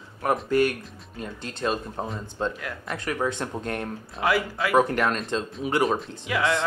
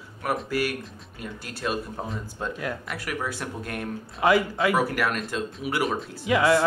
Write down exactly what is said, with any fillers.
a lot of big, you know, detailed components, but yeah. actually a very simple game, uh, I, I, broken down into littler pieces. Yeah, I,